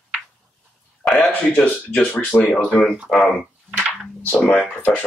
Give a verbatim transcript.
I actually just just recently I was doing um, some of my professional